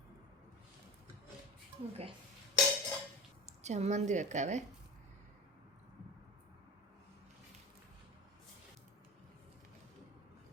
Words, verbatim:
Okay, ചമ്മന്തി വെക്കാവേ.